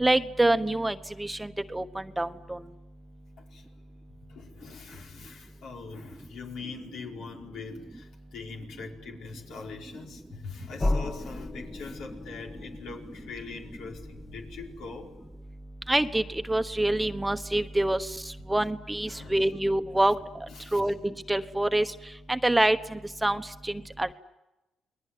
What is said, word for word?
like the new exhibition that opened downtown. Oh, you mean the one with the interactive installations? I saw some pictures of that. It looked really interesting. Did you go? I did. It was really immersive. There was one piece where you walked through a digital forest, and the lights and the sounds changed